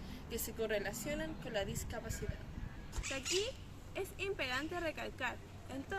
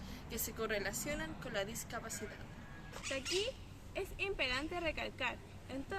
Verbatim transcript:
que se correlacionan con la discapacidad. De aquí es importante recalcar, entonces,